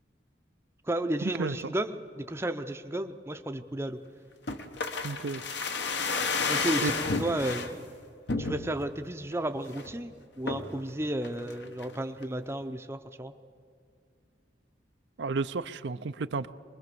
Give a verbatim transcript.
Quoi, il y a des gens qui mangent des Intéressant. chewing-gums, des clochards ils mangent des chewing-gums, moi je prends du poulet à l'eau. Ok. Ok, et toi, euh, tu préfères, t'es plus du genre à avoir une routine ou à improviser, euh, genre par exemple le matin ou le soir quand tu rentres? Alors, le soir, je suis en complète impro.